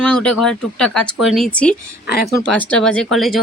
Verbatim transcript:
উঠে ঘরে টুকটাক কাজ করে নিয়েছি আর এখন পাঁচটা বাজে, কলেজ